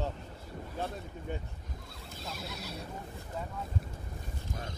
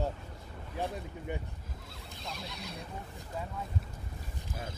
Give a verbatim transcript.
The other we can get something in Danmark.